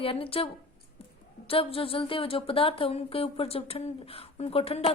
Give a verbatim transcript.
यानी जब जब जो जलते हुए जो पदार्थ है उनके ऊपर जब ठंड उनको ठंडा